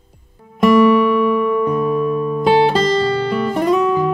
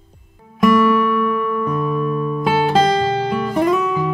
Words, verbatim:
(no speech)